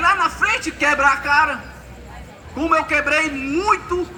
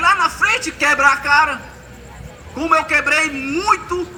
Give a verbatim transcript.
Lá na frente quebra a cara. Como eu quebrei muito